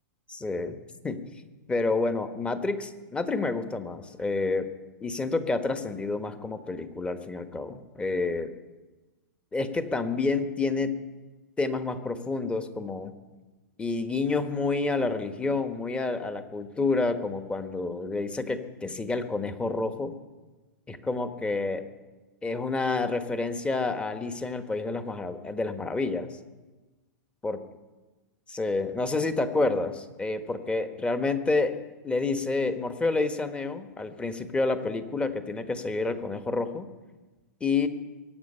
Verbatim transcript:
Sí, pero bueno, Matrix, Matrix me gusta más eh, y siento que ha trascendido más como película al fin y al cabo. Eh, es que también tiene temas más profundos como y guiños muy a la religión, muy a, a la cultura, como cuando le dice que, que sigue al conejo rojo, es como que es una referencia a Alicia en el País de las, Marav- de las Maravillas. Por, sí, no sé si te acuerdas, eh, porque realmente le dice, Morfeo le dice a Neo al principio de la película que tiene que seguir al conejo rojo y